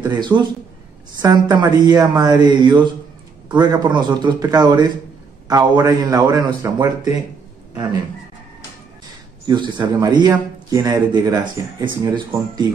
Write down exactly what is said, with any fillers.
de Jesús. Santa María, Madre de Dios, ruega por nosotros pecadores, ahora y en la hora de nuestra muerte. Amén. Dios te salve María, llena eres de gracia, el Señor es contigo.